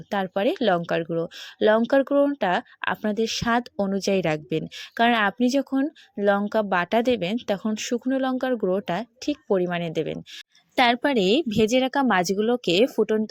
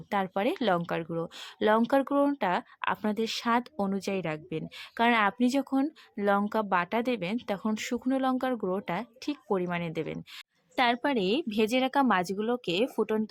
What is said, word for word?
তারপরে লঙ্কার গুঁড়ো। লঙ্কার গুঁড়োটা আপনাদের স্বাদ অনুযায়ী রাখবেন, কারণ আপনি যখন লঙ্কা বাটা দেবেন তখন শুকনো লঙ্কার গুঁড়োটা ঠিক পরিমাণে দেবেন। তারপরে ভেজে রাখা মাছগুলোকে ফুটন্ত